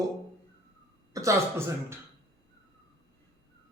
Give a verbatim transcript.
पचास परसेंट।